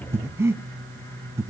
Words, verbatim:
(no speech)